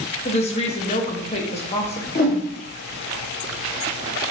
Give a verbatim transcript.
For this reason, no complaint was possible.